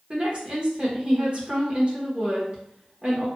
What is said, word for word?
The next instant he had sprung into the wood, and